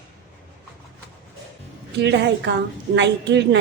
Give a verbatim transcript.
कीड आहे का? नाही, कीड नाही.